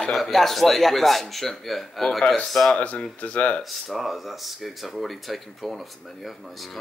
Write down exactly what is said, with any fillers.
That's what, yeah, with right. some shrimp, yeah. And what about I guess starters and desserts? Starters, that's good because I've already taken prawn off the menu, haven't I? So mm.